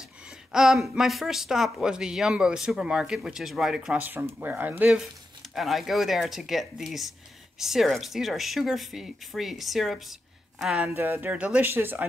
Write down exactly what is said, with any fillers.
Um, my first stop was the Jumbo supermarket, which is right across from where I live. And I go there to get these syrups. These are sugar-free syrups, and uh, they're delicious. I